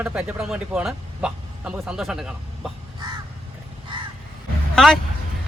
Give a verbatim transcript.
പരിചയപ്പെടാൻ വേണ്ടി പോവാണ്. വാ, നമുക്ക് സന്തോഷമുണ്ട് കാണാം. വാ. ഹായ്,